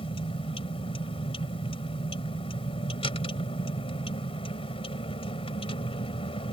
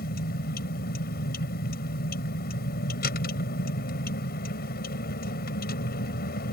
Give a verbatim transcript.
(no speech)